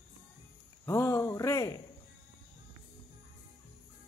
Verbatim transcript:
Hore!